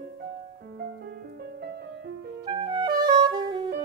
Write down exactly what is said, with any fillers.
(no speech)